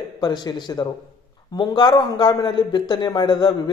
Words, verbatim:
ಪರಿಶೀಲಿಸಿದರು. ಮುಂಗಾರು ಹಂಗಾಮಿನಲ್ಲಿ ಬಿತ್ತನೆ ಮಾಡಿದ ವಿವಿಧ